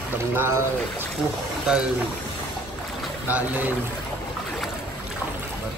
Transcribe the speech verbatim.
Đồng nơ quốc từ Đà Lạt